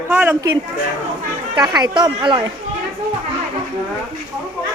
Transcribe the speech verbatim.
พ่อลองกินกับไข่ต้มอร่อย